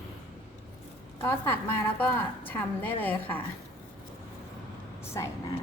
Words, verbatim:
ก็ตัดมาแล้วก็ชำได้เลยค่ะใส่น้ำ